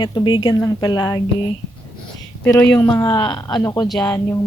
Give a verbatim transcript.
tubigan lang palagi. Pero yung mga ano ko dyan, yung